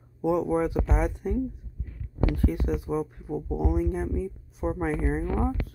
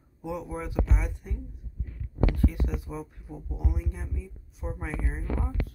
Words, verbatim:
What were the bad things? And she says, well, people bawling at me for my hearing loss.